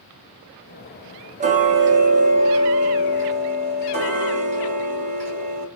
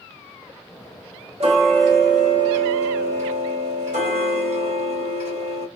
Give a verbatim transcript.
(no speech)